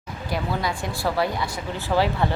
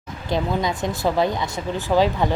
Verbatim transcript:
কেমন আছেন সবাই? আশা করি সবাই ভালো